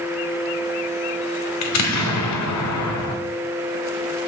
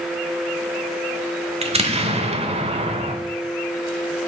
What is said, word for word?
(no speech)